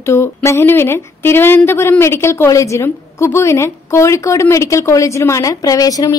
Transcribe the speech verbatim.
മെഹനുവിന് Thiruvananthapuram medical കോളേജിലും കുബുവിന് Kozhikode medical കോളേജിലുമാണ് പ്രവേശനം